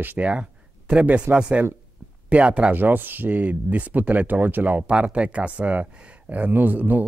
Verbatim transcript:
ăștia trebuie să lase piatra jos și disputele teologice la o parte ca să nu, nu